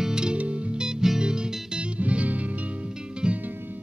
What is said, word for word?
(no speech)